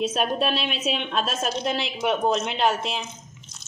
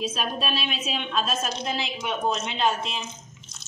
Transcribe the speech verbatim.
ये साबुदाने में से हम आधा साबुदाना एक बाउल में डालते हैं।